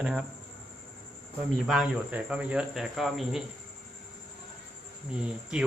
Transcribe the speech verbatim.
นะครับก็มีบ้างอยู่แต่ก็ไม่เยอะแต่ก็มีนี่มีกิว